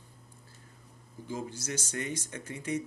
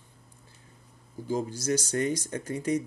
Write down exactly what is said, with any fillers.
O dobro de dezesseis é trinta e dois.